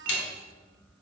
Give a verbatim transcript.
(no speech)